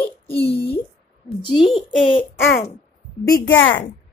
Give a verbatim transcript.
E G A N, began.